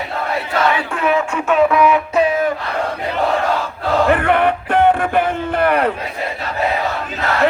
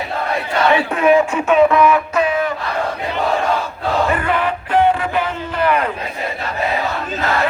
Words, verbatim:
ইতিহাসিত রক্ত রক্তের বন্যায়